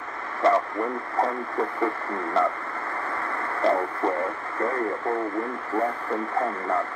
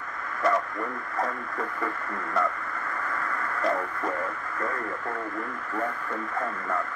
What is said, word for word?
South wind ten to fifteen knots. Elsewhere, variable winds less than ten knots.